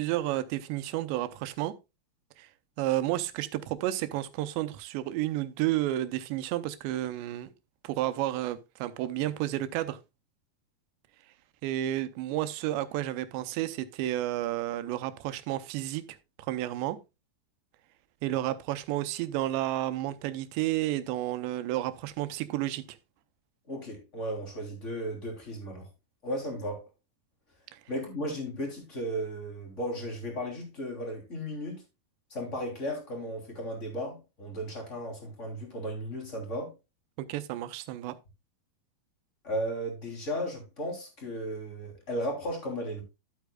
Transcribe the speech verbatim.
Plusieurs euh, définitions de rapprochement. Euh, moi, ce que je te propose, c'est qu'on se concentre sur une ou deux euh, définitions parce que hum, pour avoir, euh, enfin, pour bien poser le cadre. Et moi, ce à quoi j'avais pensé, c'était euh, le rapprochement physique, premièrement, et le rapprochement aussi dans la mentalité et dans le, le rapprochement psychologique. Ok, ouais, on choisit deux, deux prismes alors. Ouais, ça me va. Mais écoute, moi j'ai une petite. euh, Bon, je, je vais parler juste euh, voilà, une minute. Ça me paraît clair, comme on fait comme un débat. On donne chacun son point de vue pendant une minute, ça te va? Ok, ça marche, ça me va. Euh, déjà, je pense que elle rapproche comme elle est.